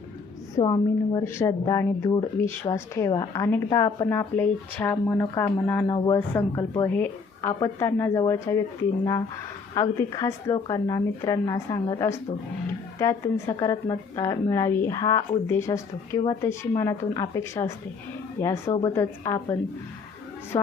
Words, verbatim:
स्वामींवर श्रद्धा आणि दृढ विश्वास ठेवा. अनेकदा आपण आपल्या इच्छा, मनोकामना, नवस संकल्प हे आपत्यांना, जवळच्या व्यक्तींना, अगदी खास लोकांना, मित्रांना सांगत असतो. त्यातून सकारात्मकता मिळावी हा उद्देश असतो किंवा तशी मनातून अपेक्षा असते. यासोबतच आपण